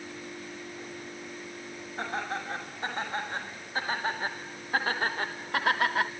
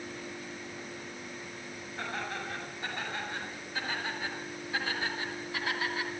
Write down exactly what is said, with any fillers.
(no speech)